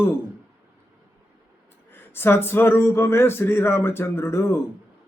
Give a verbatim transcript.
సత్స్వరూపమే శ్రీరామచంద్రుడు.